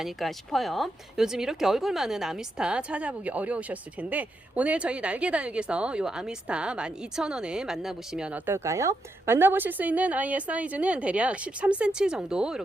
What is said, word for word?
아닐까 싶어요. 요즘 이렇게 얼굴 많은 아미스타 찾아보기 어려우셨을 텐데 오늘 저희 날개다육에서 요 아미스타 만 이천 원에 만나보시면 어떨까요? 만나보실 수 있는 아이의 사이즈는 대략 십삼 센티미터 정도